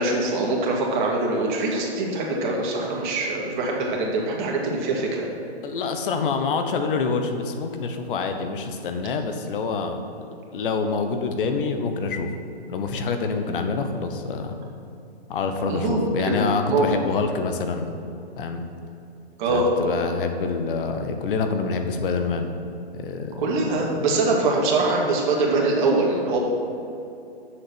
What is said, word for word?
أشوفه أو ممكن أفكّر أعمله rewatch في ناس كتير بتحب الكلام ده الصراحة أنا مش مش باحب الحاجات دي، باحب الحاجات اللي فيها فكرة. لأ الصراحة ما ما اقعدش اعمل له rewatch بس ممكن أشوفه عادي مش هاستناه، بس اللي هو لو موجود قدامي ممكن أشوفه، لو ما فيش حاجة تانية ممكن أعملها خلاص على الفراغ أشوفه، يعني أنا كنت باحب Hulk مثلًا فاهم، كنت آه. باحب ال كلنا كنا بنحب سبايدر مان آآ كلنا، بس أنا ف بصراحة باحب سبايدر مان الأول اللي هو